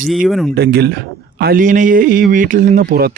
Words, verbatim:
ജീവനുണ്ടെങ്കിൽ അലീനയെ ഈ വീട്ടിൽ നിന്ന് പുറത്ത്